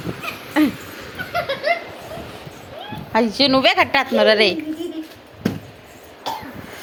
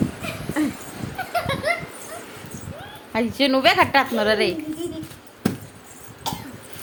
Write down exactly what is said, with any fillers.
అయ్యో నువ్వే కట్టేస్తున్నారు అరే